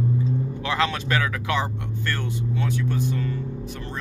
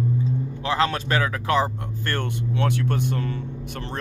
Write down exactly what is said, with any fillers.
or how much better the car feels once you put some some real